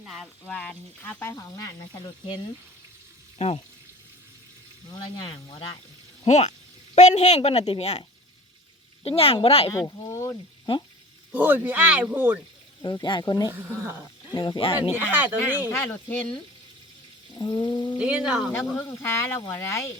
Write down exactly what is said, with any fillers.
นาหวานเอาไปของนั่นมันสลุดเห็นเอ้าน้องละย่างบ่ได้หัวเป็นแห้งปานน่ะติพี่อ้ายจะย่างบ่ได้ผู้พูนฮะพูนพี่อ้ายพูนเออพี่อ้ายคนนี้นึกว่าพี่อ้ายนี่พี่อ้ายตัวนี้ถ้าหลุดเห็นเออนี่เนาะแล้วพึ่งค้าแล้วบ่ได้